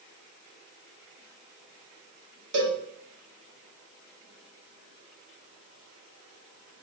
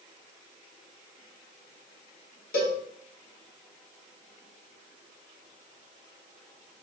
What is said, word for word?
(no speech)